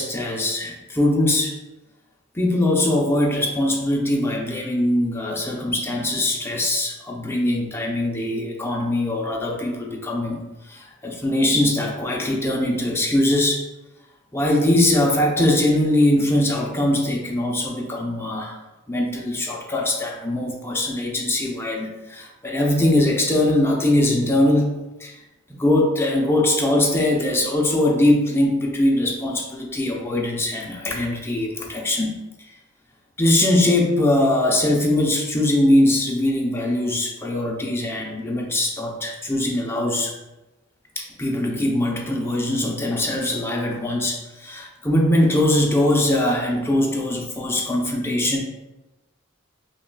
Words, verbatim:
such as prudence. People also avoid responsibility by blaming uh, circumstances, stress, upbringing, timing, the economy, or other people, becoming explanations that quietly turn into excuses. While these uh, factors genuinely influence outcomes, they can also become uh, mental shortcuts that remove personal agency. While when everything is external, nothing is internal. The growth and growth stalls there. There's also a deep link between responsibility, avoidance, and identity protection. Decisions shape uh, self-image. Choosing means revealing values, priorities, and limits. Not choosing allows people to keep multiple versions of themselves alive at once. Commitment closes doors, uh, and closed doors force confrontation.